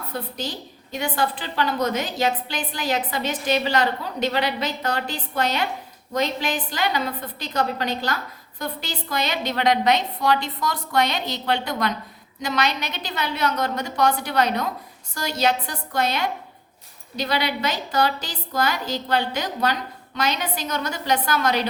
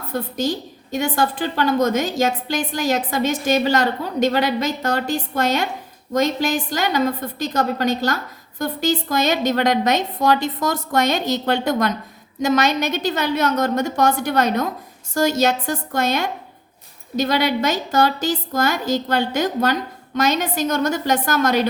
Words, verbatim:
Fifty. இதை substitute பண்ணும்போது X பிளேஸில் எக்ஸ் அப்படியே ஸ்டேபிளாக இருக்கும். Divided by thirty square. Y பிளேஸில் நம்ம ஃபிஃப்டி காப்பி பண்ணிக்கலாம். Fifty square divided by forty four square equal to one. இந்த மை நெகட்டிவ் வேல்யூ அங்கே வரும்போது பாசிட்டிவ் ஆகிடும். So X square divided by thirty square equal to one. Minus இங்கே வரும்போது ப்ளஸ்ஸாக மாறிடும்.